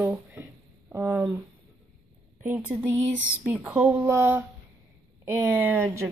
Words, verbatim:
um, painted these, Spicola and